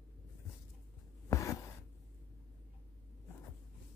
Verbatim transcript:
(no speech)